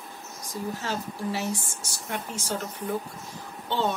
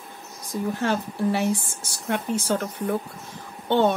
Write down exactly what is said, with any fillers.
so you have a nice scrappy sort of look, or